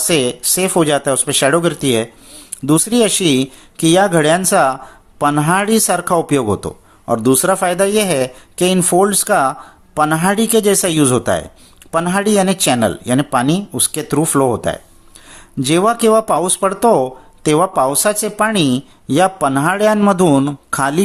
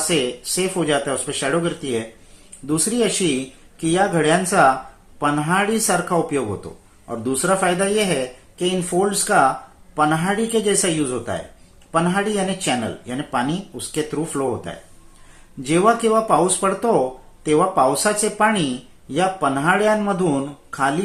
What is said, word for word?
से safe हो जाता है, उसमें शैडो गिरती है। दूसरी अशी की या घड्यांचा पन्हाड़ी सारखा उपयोग होतो, और दूसरा फायदा यह है कि इन फोल्ड्स का पन्हाड़ी के जैसा यूज होता है। पन्हाड़ी यानी चॅनल, यानी पाणी उसके थ्रू फ्लो होता है। जेव्हा केव्हा पाऊस पडतो तेव्हा पावसाचे पाणी या पन्हाड्यांमधून खाली